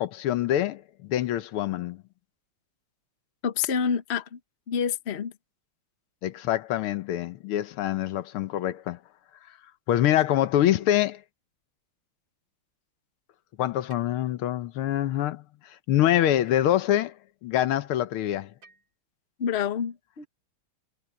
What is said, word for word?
Opción D, Dangerous Woman. Opción A, Yes and. Exactamente, Yes and es la opción correcta. Pues mira, como tuviste... ¿Cuántas fueron? nueve de doce, ganaste la trivia. Bravo.